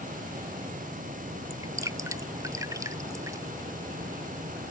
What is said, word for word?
(no speech)